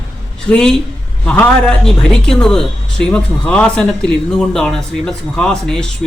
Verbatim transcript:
ശ്രീ മഹാരാജ്ഞി ഭരിക്കുന്നത് ശ്രീമദ് സിംഹാസനത്തിൽ ഇരുന്നു കൊണ്ടാണ്. ശ്രീമദ് സിംഹാസനേശ്വരി